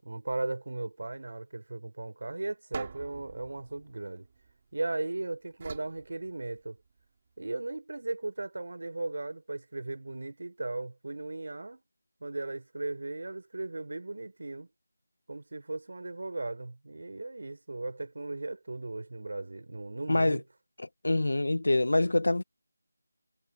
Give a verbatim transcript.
uma parada com meu pai na hora que ele foi comprar um carro e etcétera. É um, é um assunto grande. E aí eu tinha que mandar um requerimento. E eu nem precisei contratar um advogado para escrever bonito e tal. Fui no I A, mandei ela escrever e ela escreveu bem bonitinho, como se fosse um advogado. E é isso, a tecnologia é tudo hoje no Brasil, no, no Mas, mundo. uhum, entendo. Mas o que eu tava